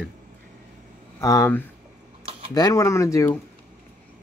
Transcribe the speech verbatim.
Um, then what I'm going to do